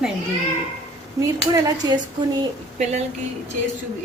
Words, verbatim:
మీరు కూడా ఎలా చేసుకుని పిల్లలకి చేసి